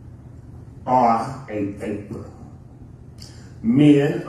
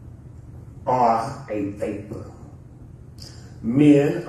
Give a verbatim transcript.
are a vapor. Men